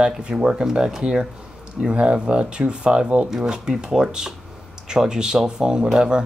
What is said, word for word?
Back, if you're working back here, you have uh, two five volt U S B ports. Charge your cell phone, whatever.